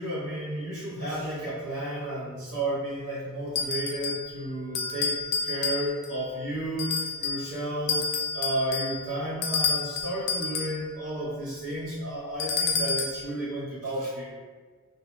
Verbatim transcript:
I mean, you should have like a plan and start being like motivated to take care of you, yourself, uh, your time, and start doing all of these things. Uh, I think that it's really going to help you.